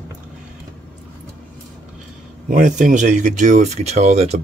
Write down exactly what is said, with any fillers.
One of the things that you could do if you could tell that the